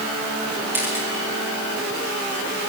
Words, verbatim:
(no speech)